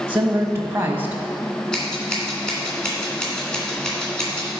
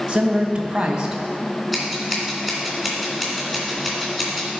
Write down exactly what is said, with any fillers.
similar to Christ.